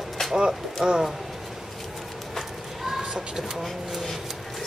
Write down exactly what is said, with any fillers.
ああさっきと変わんねえ。